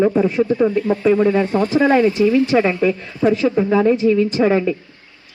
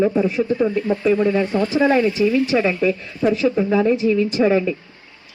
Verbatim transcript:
పరిశుద్ధత ఉంది. ముప్పై మూడున్నర సంవత్సరాలు ఆయన జీవించాడంటే పరిశుద్ధంగానే జీవించాడండి.